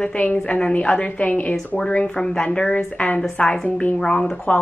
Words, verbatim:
things. And then the other thing is ordering from vendors and the sizing being wrong, the quality